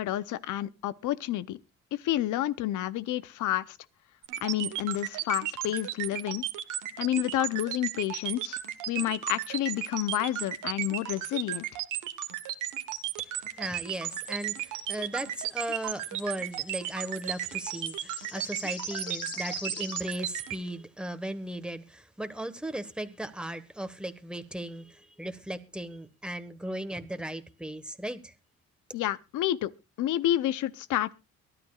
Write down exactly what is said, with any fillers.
but also an opportunity. If we learn to navigate fast, I mean, in this fast paced living, I mean, without losing patience, we might actually become wiser and more resilient. Uh, yes, and uh, that's a world like I would love to see. A society means that would embrace speed uh, when needed, but also respect the art of like waiting, reflecting, and growing at the right pace, right? Yeah, me too. Maybe we should start